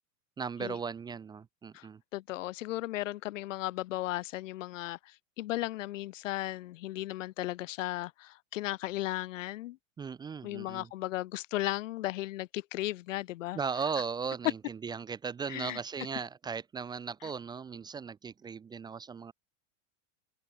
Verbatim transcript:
Number I one 'yan 'no, mm. Totoo. Siguro meron kaming mga babawasan yung mga iba lang na minsan hindi naman talaga siya kinakailangan, Mm, o yung mga mm. kumbaga gusto lang dahil nagke-crave nga 'di ba? Oo, oo, naintindihan kita dun 'no, kasi nga kahit naman ako 'no, minsan nagke-crave din ako sa mga